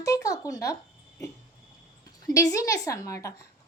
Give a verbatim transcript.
అంతేకాకుండా డిజీనెస్ అన్నమాట.